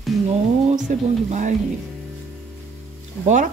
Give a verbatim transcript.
Nossa, é bom demais, amigo. Bora